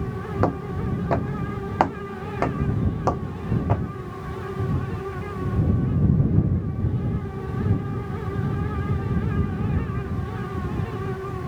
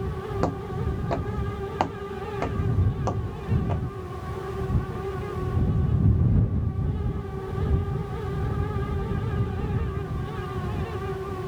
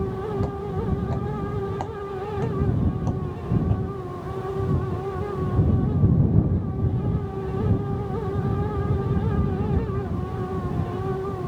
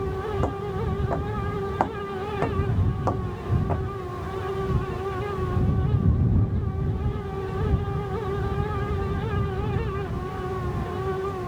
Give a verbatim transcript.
(no speech)